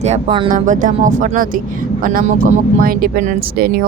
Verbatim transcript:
ત્યાં પણ બધામાં ઓફર નહોતી, પણ અમુક અમુકમાં ઇન્ડિપેન્ડન્સ ડેની